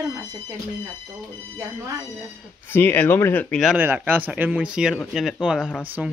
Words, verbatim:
se termina todo, ya no hay. Sí, el hombre es el pilar de la casa, es muy cierto, tiene toda la razón.